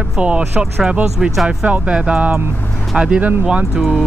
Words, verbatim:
for short travels, which I felt that um, I didn't want to